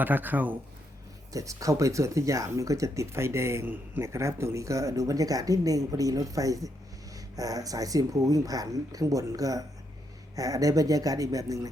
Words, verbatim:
ถ้าเข้าจะเข้าไปสวนสยามมันก็จะติดไฟแดงนะครับตรงนี้ก็ดูบรรยากาศนิดนึงพอดีรถไฟสายสีชมพูวิ่งผ่านข้างบนก็ได้บรรยากาศอีกแบบหนึ่งนะ